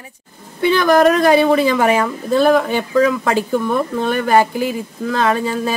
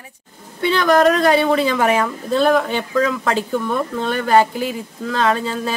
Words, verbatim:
പിന്നെ വേറൊരു കാര്യം കൂടി ഞാൻ പറയാം, നിങ്ങൾ എപ്പോഴും പഠിക്കുമ്പോൾ നിങ്ങൾ ബാക്കിൽ ഇരുത്തുന്ന ആൾ, ഞാൻ